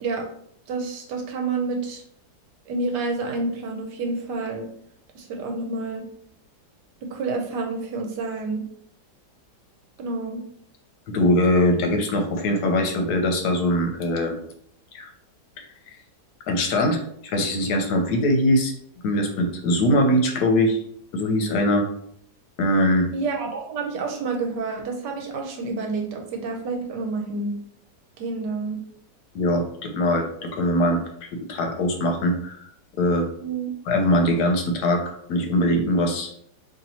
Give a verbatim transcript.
Ja, das das kann man mit in die Reise einplanen, auf jeden Fall. Das wird auch noch mal 'ne coole Erfahrung für uns sein. Genau. Du, äh, da gibt's noch auf jeden Fall weiß ich, ob, äh, dass da so 'n, äh ein Strand, ich weiß jetzt nicht ganz genau, wie der hieß, irgendwas mit Suma Beach, glaube ich, so hieß einer. Ähm Ja, davon habe ich auch schon mal gehört. Das habe ich auch schon überlegt, ob wir da vielleicht auch noch mal hingehen dann. Ja, ich denke mal, da können wir mal 'n Tag ausmachen. Äh, Mhm. einfach mal den ganzen Tag nicht unbedingt nur was